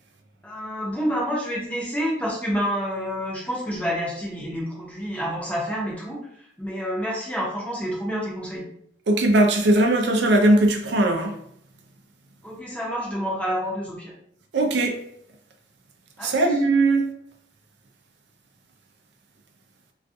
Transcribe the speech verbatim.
Euh, bon, bah moi je vais te laisser parce que ben euh, je pense que je vais aller acheter les, les produits avant que ça ferme et tout. Mais euh, merci, hein, franchement, c'est trop bien tes conseils. Ok, bah tu fais vraiment attention à la gamme que tu prends alors, hein. Ok, ça marche, je demanderai à la vendeuse au pire. Ok, À plus! salut!